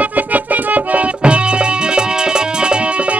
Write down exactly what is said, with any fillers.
(no speech)